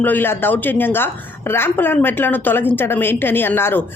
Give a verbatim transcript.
ఇలా దౌర్జన్యంగా ర్యాంపులను మెట్లను తొలగించడం ఏంటని అన్నారు.